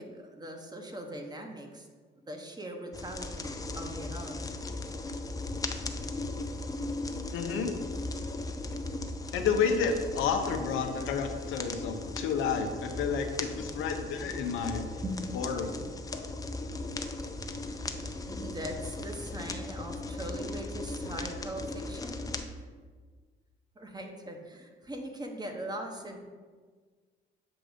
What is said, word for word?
The social dynamics, the sheer brutality of it all. Mm-hmm. And the way that author brought the characters of to life, I feel like it was right there in my boardroom. That's the sign of truly great historical fiction, right? When you can get lost in